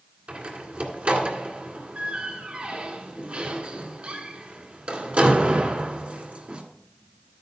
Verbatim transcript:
(no speech)